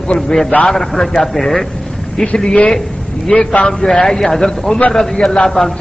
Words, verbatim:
बिल्कुल बेदाग रखना चाहते हैं, इसलिए ये काम जो है ये हजरत उमर रजी अल्लाह ताला